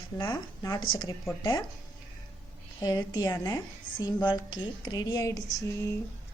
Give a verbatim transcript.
ஃபுல்லாக நாட்டு சர்க்கரை போட்ட ஹெல்த்தியான சீம்பால் கேக் ரெடி ஆயிடுச்சு.